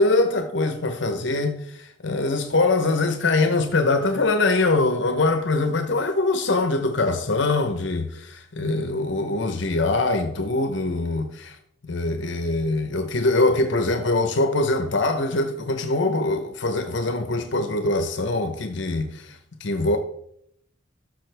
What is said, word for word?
tanta coisa para fazer. As escolas às vezes caindo nos pedaços. Está falando aí, ó, agora, por exemplo, vai ter uma revolução de educação, de eh, o- uso de I A e tudo. Eh, eh, Eu aqui, eu aqui, por exemplo, eu sou aposentado e já continuo faze- fazendo um curso de pós-graduação aqui de, que envolve.